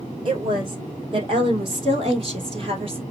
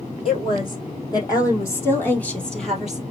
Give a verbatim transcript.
it was that Ellen was still anxious to have her